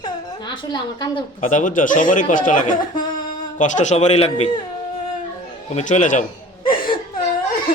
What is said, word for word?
আসলে আমার কান্দা কথা বুঝছো, সবারই কষ্ট লাগে, কষ্ট সবারই লাগবে, তুমি চলে যাও।